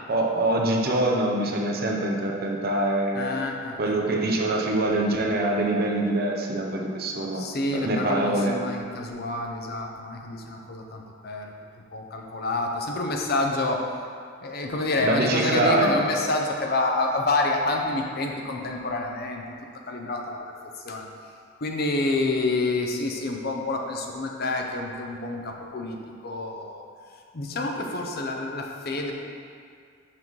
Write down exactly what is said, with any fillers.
O- oggigiorno bisogna sempre interpretare Ah, quello che dice una figura del genere a dei livelli diversi da quelli che sono sì, le le parole non sono parole. mai casuali, esatto, non è che dici una cosa tanto per, tipo calcolato, è sempre un messaggio, eh, come dire, Da quelle cose che dicono, è un decifrare. messaggio che va a, a vari, a tanti emittenti contemporaneamente, tutto calibrato alla perfezione. Quindi sì, sì, un po', un po' la penso come te, che è un, che è un po' un capo politico. Diciamo che forse la, la fede